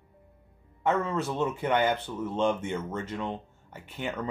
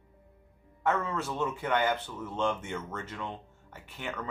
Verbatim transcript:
I remember as a little kid, I absolutely loved the original. I can't remember